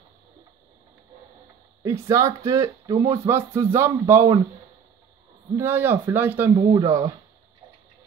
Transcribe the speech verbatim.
Ich sagte, du musst was zusammenbauen. Naja, vielleicht dein Bruder.